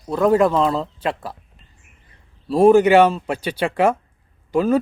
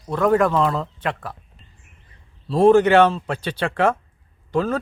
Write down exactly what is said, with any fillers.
ഉറവിടമാണ് ചക്ക. നൂറ് ഗ്രാം പച്ചച്ചക്ക തൊണ്ണൂറ്റി